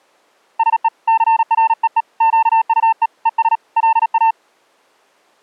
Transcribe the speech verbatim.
(no speech)